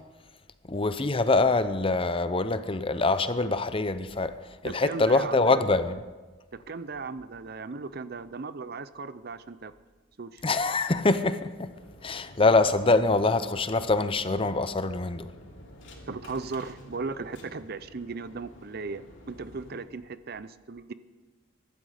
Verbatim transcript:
وفيها بقى ال- بقول لك ال- الاعشاب البحريه دي، ده بكام فالحته ده يا الواحده عم؟ وجبه يعني. ده بكام ده يا عم؟ ده ده يعمل له كام؟ ده ده مبلغ، عايز كارد ده عشان تاكل سوشي. لا لا صدقني والله هتخش لها في تمن الشاورما باسعار اليومين دول. انت بتهزر؟ بقول لك الحته كانت ب عشرين جنيه قدام الكليه، وانت بتقول تلاتين حته يعني ستمية جنيه.